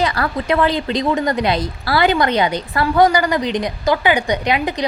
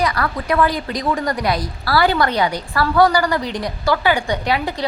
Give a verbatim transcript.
ആ കുറ്റവാളിയെ പിടികൂടുന്നതിനായി ആരുമറിയാതെ സംഭവം നടന്ന വീടിന് തൊട്ടടുത്ത് രണ്ട് കിലോ